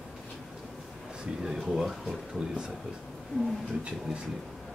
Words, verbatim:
See, here, hold on, hold, hold it inside first. Mm. Let me check this lip.